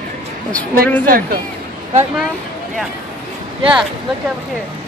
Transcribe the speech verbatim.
That's what we're gonna do. Right, Mom? Yeah. Yeah, look over here.